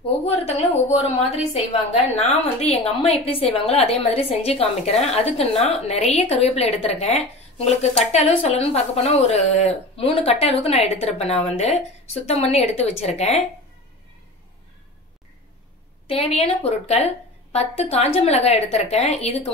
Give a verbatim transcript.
ஒவ்வொருத்தங்களும் ஒவ்வொரு மாதிரி செய்வாங்க. நான் வந்து எங்க அம்மா எப்படி செய்வாங்களோ அதே மாதிரி செஞ்சு காமிக்கிறேன். அதுக்கு நான் நிறைய கருவேப்பிலை எடுத்திருக்கேன். உங்களுக்கு கட்ட அளவு சொல்லணும்னு பார்க்க போனா ஒரு மூணு கட்ட அளவுக்கு நான் எடுத்திருப்பேன். நான் வந்து சுத்தம் பண்ணி எடுத்து வச்சிருக்கேன். தேவையான பொருட்கள் பத்து காஞ்ச மிளகாய் எடுத்திருக்கேன். இதுக்கு